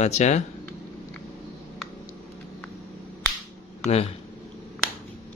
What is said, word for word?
baca. Nah,